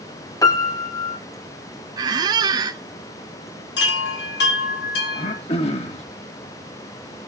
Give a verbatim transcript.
(no speech)